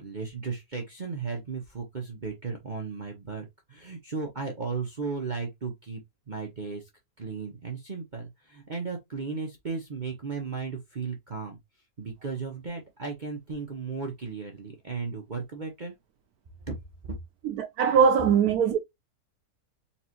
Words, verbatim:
Less distraction help me focus better on my work. So I also like to keep my desk clean and simple, and a clean space make my mind feel calm. Because of that I can think more clearly and work better. That was amazing.